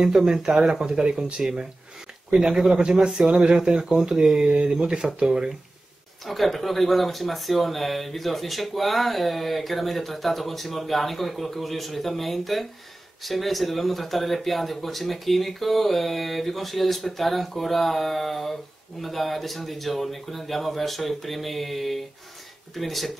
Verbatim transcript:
aumentare la quantità di concime. Quindi anche con la concimazione bisogna tener conto di, di molti fattori. Ok, per quello che riguarda la concimazione il video finisce qua. Eh, chiaramente ho trattato concime organico, che è quello che uso io solitamente. Se invece dobbiamo trattare le piante con concime chimico, eh, vi consiglio di aspettare ancora una decina di giorni, quindi andiamo verso i primi, i primi di settembre.